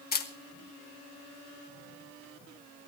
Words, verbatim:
(no speech)